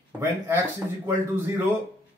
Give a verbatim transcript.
When x is equal to zero,